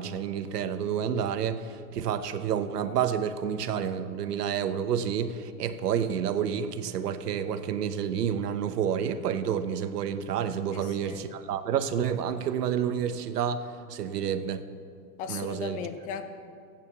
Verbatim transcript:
Francia, in Inghilterra, dove vuoi andare, ti faccio, ti do una base per cominciare, duemila euro così, e poi lavoricchi, stai qualche, qualche mese lì, un anno fuori, e poi ritorni se vuoi rientrare, se vuoi Eh fare sì. l'università là. Però secondo me anche prima dell'università servirebbe una cosa del genere. Assolutamente,